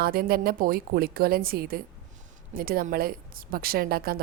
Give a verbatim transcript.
ആദ്യം തന്നെ പോയി കുളിക്കുകയെല്ലാം ചെയ്ത് എന്നിട്ട് നമ്മൾ ഭക്ഷണം ഉണ്ടാക്കാൻ